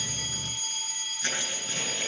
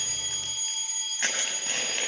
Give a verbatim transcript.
(no speech)